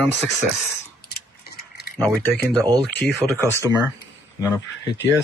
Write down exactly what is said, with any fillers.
Success. Now we're taking the old key for the customer. I'm gonna hit yes.